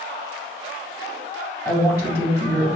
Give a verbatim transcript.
I want to give you